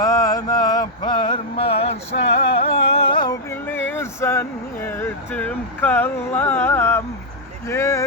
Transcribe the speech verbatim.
Bana parmasa bilirsen yetim kalam.